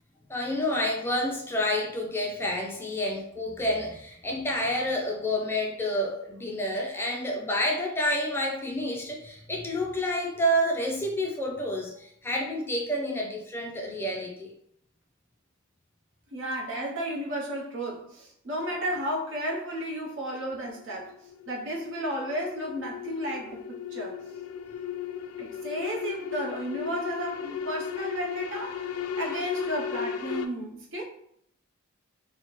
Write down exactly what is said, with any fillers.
Uh, you know, I once tried to get fancy and cook an entire uh, gourmet uh, dinner, and by the time I finished, it looked like the recipe photos had been taken in a different reality. Yeah, that's the universal truth. No matter how carefully you follow the steps, the dish will always look nothing like the picture. It says if the universe has a personal vendetta against your planning skin.